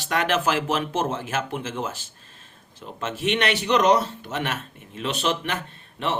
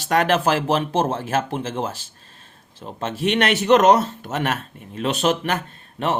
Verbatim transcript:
Stada five one four, wa gihapon kagawas. So pag hinay siguro, tuwa na, nilusot na, no?